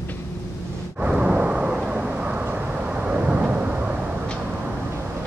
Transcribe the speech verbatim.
(no speech)